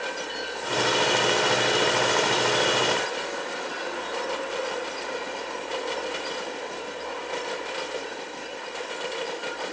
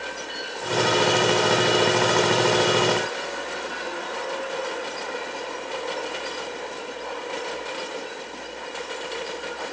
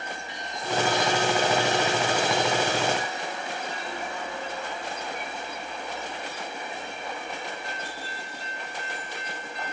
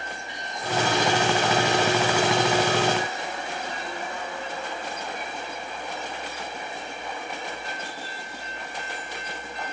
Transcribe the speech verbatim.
(no speech)